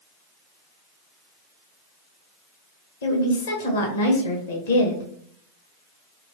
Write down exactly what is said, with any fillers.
It would be such a lot nicer if they did.